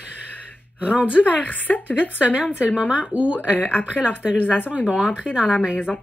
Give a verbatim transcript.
Rendu vers sept huit semaines, c'est le moment où, euh, après leur stérilisation, ils vont entrer dans la maison.